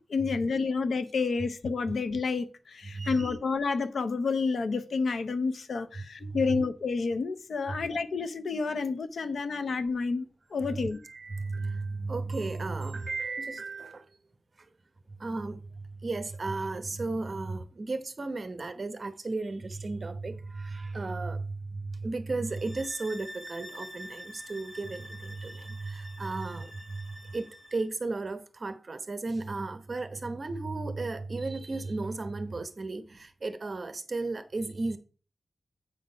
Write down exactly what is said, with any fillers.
In general, you know, their taste, what they'd like, and what all are the probable uh, gifting items uh, during occasions. Uh, I'd like to listen to your inputs and then I'll add mine. Over to you. Okay, uh, just um, yes. Uh, so uh, gifts for men, that is actually an interesting topic, uh, because it is so difficult oftentimes to give anything to men. Uh, it takes a lot of thought process, and uh, for someone who, uh, even if you know someone personally, it uh, still is easy